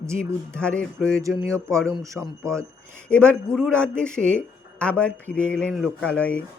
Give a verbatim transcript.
জীব উদ্ধারের প্রয়োজনীয় পরম সম্পদ। এবার গুরুর আদেশে আবার ফিরে এলেন লোকালয়ে।